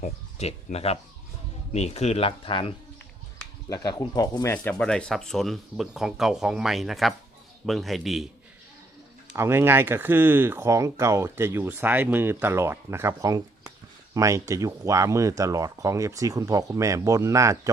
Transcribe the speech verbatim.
หกเจ็ดนะครับนี่คือหลักฐานแล้วก็คุณพ่อคุณแม่จะบ่ได้สับสนเบิ่งของเก่าของใหม่นะครับเบิ่งให้ดีเอาง่ายๆก็คือของเก่าจะอยู่ซ้ายมือตลอดนะครับของใหม่จะอยู่ขวามือตลอดของ เอฟ ซี คุณพ่อคุณแม่บนหน้าจอ